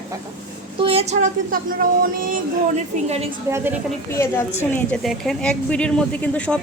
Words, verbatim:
টাকা। তো এছাড়া কিন্তু আপনারা অনেক ধরনের ফিঙ্গারিংস ভাইয়াদের এখানে পেয়ে যাচ্ছেন। এই যে দেখেন এক ভিডিওর মধ্যে কিন্তু সব